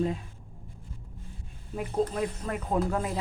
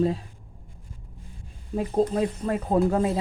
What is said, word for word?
เลยไม่กุไม่ไม่คนก็ไม่ได้